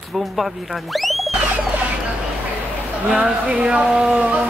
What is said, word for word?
몸밥이라니. 안녕하세요.